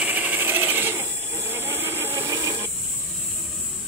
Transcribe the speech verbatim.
(no speech)